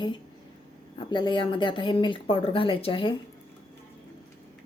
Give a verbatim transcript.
आपल्याला यामध्ये आता हे मिल्क पावडर घालायचे आहे.